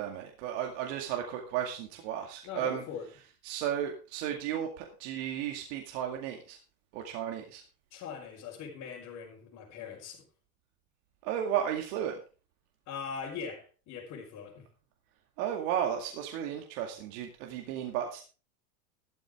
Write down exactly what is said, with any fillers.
mate, but I, I just had a quick question to ask. No, um, go for it. So, so do you do you speak Taiwanese or Chinese? Chinese. I speak Mandarin with my parents. Oh, wow! Are you fluent? Uh, yeah, yeah, pretty fluent. Oh, wow! That's that's really interesting. Do you, have you been back